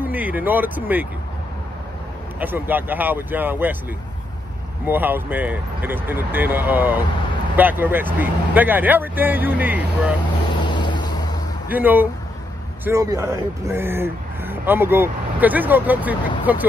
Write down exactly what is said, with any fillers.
you need in order to make it. That's from Doctor Howard John Wesley, Morehouse man, in a, in a, in a uh, baccalaureate speech. They got everything you need, bro. You know, so don't be, I ain't playing. I'm gonna go, because it's gonna come to come to